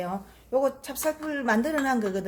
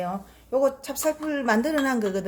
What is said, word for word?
요거 찹쌀풀 만들어 놓은 거거든.